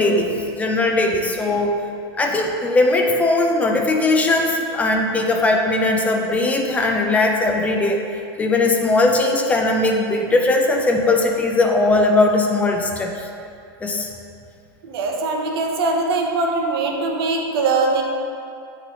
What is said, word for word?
daily, general daily. So I think limit phone notifications and take a five minutes of breathe and relax every day. So even a small change can uh, make big difference, and simplicity is all about a small steps. Yes. Yes, and we can say another important way to make learning